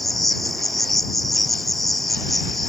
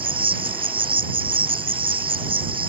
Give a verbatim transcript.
(no speech)